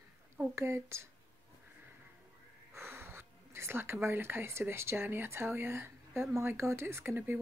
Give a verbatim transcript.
all good. It's like a roller coaster, this journey, I tell you. But my God, it's going to be